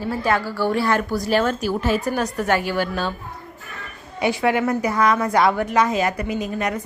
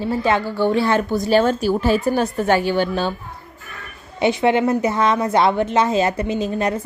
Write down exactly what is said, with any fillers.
म्हणते अगं गौरी हार पुजल्यावरती उठायचं नसतं जागेवरनं. ऐश्वर्या म्हणते हा माझा आवरला आहे, आता मी निघणारच